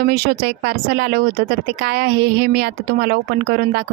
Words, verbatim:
मिशोचं एक पार्सल आलं होतं, तर ते काय आहे हे मी आता तुम्हाला ओपन करून दाखव